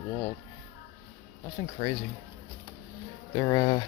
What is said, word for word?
Walt. Nothing crazy. They're uh